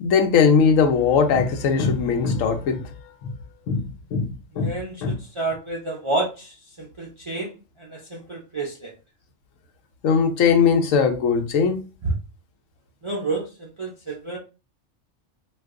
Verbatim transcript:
Then tell me the what accessory should men start with? Men should start with a watch, simple chain, and a simple bracelet. Um, chain means uh, gold chain. No, bro, simple silver